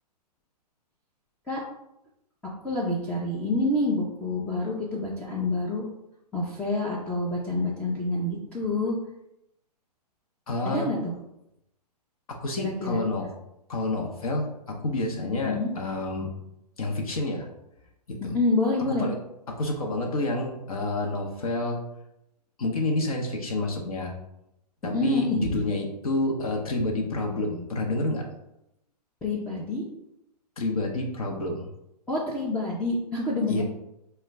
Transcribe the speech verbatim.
Kak, aku lagi cari ini nih buku baru gitu, bacaan baru, novel atau bacaan-bacaan ringan gitu. Ada nggak Eh, tuh aku sih kalau kira-kira? no kalau novel aku biasanya Mm-mm. em, yang fiction ya gitu. Mm-mm, boleh, Aku boleh. paling aku suka banget tuh yang eh, novel, mungkin ini science fiction masuknya, tapi Mm, ih, judulnya itu eh, Three Body Problem. Pernah denger nggak? pribadi. Three Body Problem. Oh, pribadi. Aku Iya, denger.